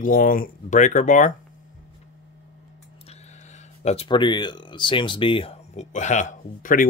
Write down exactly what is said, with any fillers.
long breaker bar. That's pretty, seems to be uh, pretty